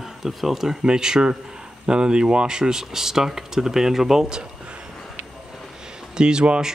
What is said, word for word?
the filter. Make sure none of the washers stuck to the banjo bolt. These washers